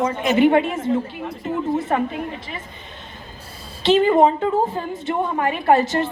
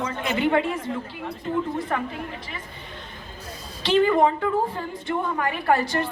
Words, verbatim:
What everybody is looking to do something which is कि we want to do films जो हमारे culture